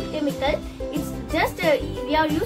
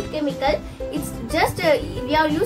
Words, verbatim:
chemical. It's just uh, we are using